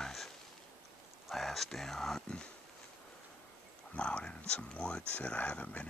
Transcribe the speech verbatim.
guys. Last day of hunting. I'm out in some woods that I haven't been